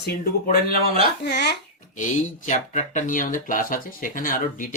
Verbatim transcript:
সিনটুকু পড়ে নিলাম আমরা। এই চ্যাপ্টারটা নিয়ে আমাদের ক্লাস আছে, সেখানে আরো ডিটেইলস